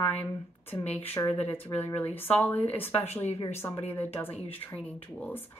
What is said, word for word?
time to make sure that it's really, really solid, especially if you're somebody that doesn't use training tools.